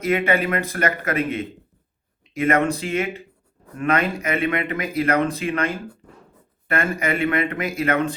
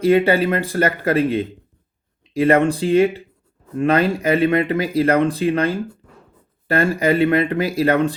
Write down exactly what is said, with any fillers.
eight element select करेंगे, eleven C eight, nine element में eleven C nine, ten element में eleven